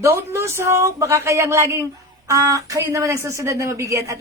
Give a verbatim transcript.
Don't lose hope. Baka kayang laging uh, kayo naman nagsusunod na mabigyan at